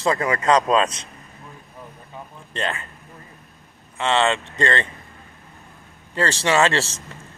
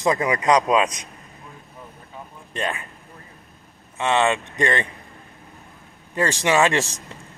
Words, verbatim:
Fucking with Cop Watch. Oh, is that Cop Watch? Yeah. Who are you? Uh, Gary. Gary Snow. I just